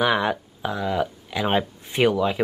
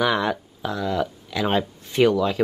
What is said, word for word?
that, uh, and I feel like